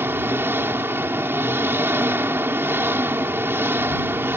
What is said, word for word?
(no speech)